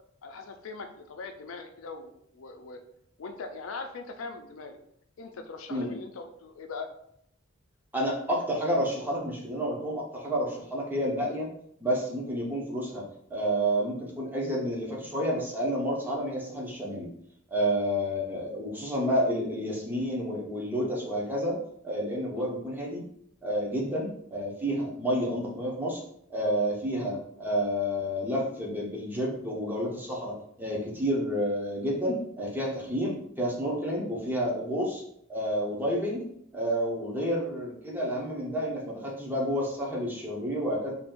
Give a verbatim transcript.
على حسب فهمك لطبيعه دماغي كده و... و... و... وانت يعني عارف انت فاهم دماغي، انت ترشح لي اللي انت قلته ايه بقى؟ انا اكتر حاجه ارشحها لك مش في اللي انا قلتهم، اكتر حاجه ارشحها لك هي الباقيه، بس ممكن يكون فلوسها آه ممكن تكون ازيد من اللي فاتوا شويه بس اقل من مرسى علم، هي الساحل الشمالي. آه وخصوصا بقى الياسمين واللوتس وهكذا، آه لان جواها بيكون هادي آه جدا، آه فيها ميه انضف ميه في مصر، آه فيها آه لف بالجيب وجولات الصحراء آه كتير آه جدا، آه فيها تخييم، فيها سنوركلينج، وفيها غوص آه ودايفنج، آه وغير كده الاهم من ده انك ما دخلتش بقى جوه الساحل الشرير وهكذا.